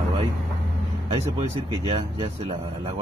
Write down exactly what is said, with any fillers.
ahí. Ahí se puede decir que ya, ya se la, la